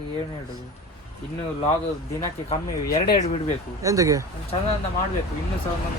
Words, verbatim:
ಏನು ಹೇಳುದು, ಇನ್ನು ಲಾಗ್ ದಿನಕ್ಕೆ ಕಮ್ಮಿ ಎರಡೆರಡು ಬಿಡ್ಬೇಕು. ಎಂತಕ್ಕೆ? ಚಂದ ಮಾಡ್ಬೇಕು. ಇನ್ನು ಸಹ